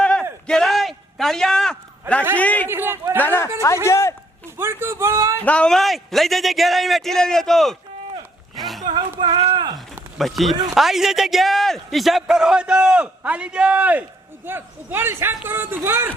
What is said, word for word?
ગેરાય કાળિયા રાખી ના ના આઈ ગે ઉભર કે ઉભરવાય ના ઓમાય લઈ જજે ગેરાય મેટી લેવી તો બહા બહા બચી આઈ જજે ગેર હિસાબ કરો તો હાલી દે ઉભર ઉભર હિસાબ કરો ઉભર